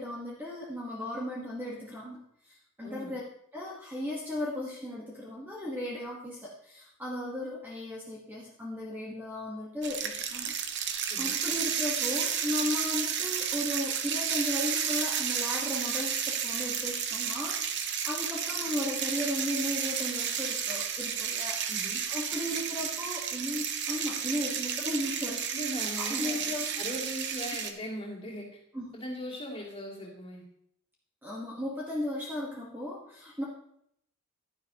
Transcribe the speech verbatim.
வந்துட்டு நம்ம கவர்மெண்ட் வந்து எடுத்துக்கிறாங்க. அண்டர் கிராஜுவேட்டை ஹையஸ்ட் ஒரு பொசிஷன் எடுத்துக்கிறது வந்து ஒரு கிரேட் ஆஃபீஸர், அதாவது ஒரு ஐஏஎஸ் ஐபிஎஸ் அந்த கிரேடில் தான் வந்துட்டு எடுத்துக்கிறாங்க. அப்படி இருக்கிறப்போ நம்ம வந்துட்டு ஒரு இருபத்தஞ்சி வயசுக்குள்ளே அந்த லேடரை முதல் ஸ்டெப் வந்து எடுத்து வச்சோம்னா அதுக்கப்புறம் நம்மளோட கரியர் வந்து இன்னும் இருபத்தஞ்சி வருஷம் இருக்கும் இருக்கும்ல. அப்படி இருக்கிறப்போ இன்னும் ஆமாம் இன்னும் முப்பத்தஞ்சு வருஷம் அப்படி இருக்கிறப்போ அறுபது வயசு தான் என்டர்டைன்மெண்ட்டு, முப்பத்தஞ்சு வருஷம் உங்களுக்கு சர்வீஸ் இருக்குமே. ஆமாம் முப்பத்தஞ்சு வருஷம் இருக்கிறப்போ